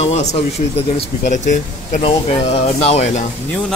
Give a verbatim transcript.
असा विषय त्याच्याने स्पीकराचे का नवं नाव आयला न्यू